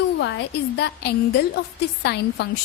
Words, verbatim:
two y is the angle of the sine function.